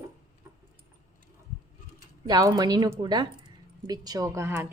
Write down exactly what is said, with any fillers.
ಯಾವ ಮಣಿನೂ ಕೂಡ ಬಿಚ್ಚೋಗ ಹಾಗೆ.